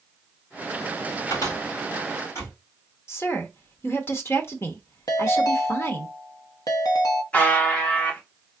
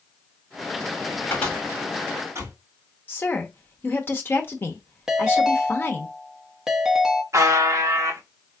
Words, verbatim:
Sir, you have distracted me. I shall be fine.